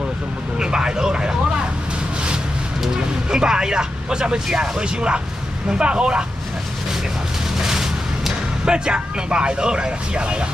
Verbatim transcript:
两百就好来啦。好啦。两百啦，我想要食啦，袂想啦，两百块啦。要食两百就好来啦，食来啦。